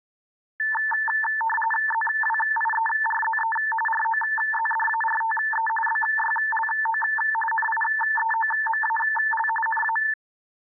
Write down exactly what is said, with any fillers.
(no speech)